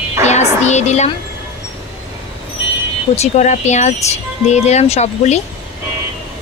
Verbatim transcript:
পেঁয়াজ দিয়ে দিলাম, কুচি করা পেঁয়াজ দিয়ে দিলাম সবগুলি।